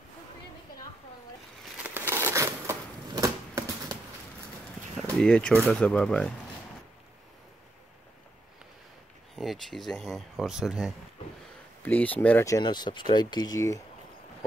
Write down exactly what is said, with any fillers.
ये छोटा सा बाबा है, ये चीज़ें हैं होलसेल हैं। प्लीज़ मेरा चैनल सब्सक्राइब कीजिए।